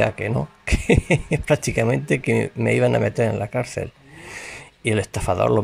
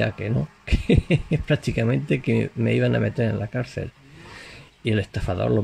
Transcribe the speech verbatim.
sea que no, que prácticamente que me iban a meter en la cárcel. Y el estafador lo